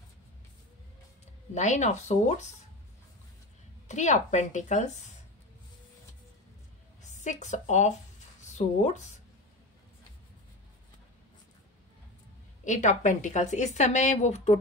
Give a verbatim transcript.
Nine of Swords, Three of Pentacles, Six of Swords, Eight of Pentacles. इस समय वो